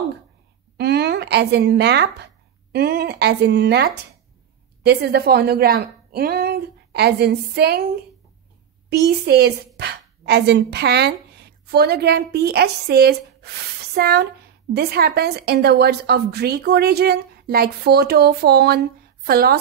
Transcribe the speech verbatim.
M as in map, N as in nut. This is the phonogram ng as in sing. P says P as in pan. Phonogram P H says F sound. This happens in the words of Draco region like photo, phone, philosophy.